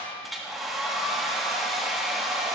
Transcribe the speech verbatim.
(no speech)